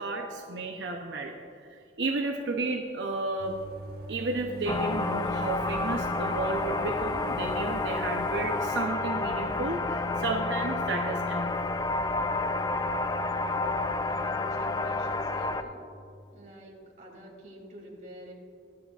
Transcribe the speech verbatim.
hearts may have melt. Even if today, uh, even if they didn't know how famous the world would become, they knew they had built something meaningful. Sometimes that is enough. Uh, some crashes later, like other came to repair it.